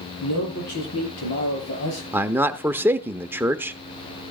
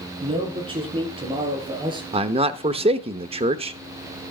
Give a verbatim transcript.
No butchers meet tomorrow for us. I'm not forsaking the church.